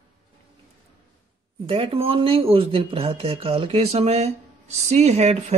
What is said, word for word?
That morning, उस दिन प्रभातकाल के समय, she had